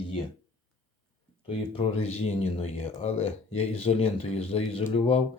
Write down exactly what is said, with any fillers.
є. Тої прорезиненої, але я ізолентою заізолював,